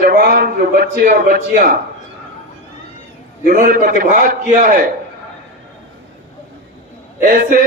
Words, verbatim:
जवान जो बच्चे और बच्चियां जिन्होंने प्रतिभाग किया है, ऐसे